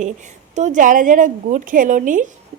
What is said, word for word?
তো যারা যারা গুড় খেলোনি